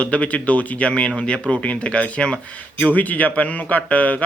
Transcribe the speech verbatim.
ਦੁੱਧ ਵਿੱਚ ਦੋ ਚੀਜ਼ਾਂ ਮੇਨ ਹੁੰਦੀਆਂ, ਪ੍ਰੋਟੀਨ ਤੇ ਕੈਲਸ਼ੀਅਮ। ਜੇ ਉਹੀ ਚੀਜ਼ਾਂ ਆਪਾਂ ਇਹਨਾਂ ਨੂੰ ਘੱਟ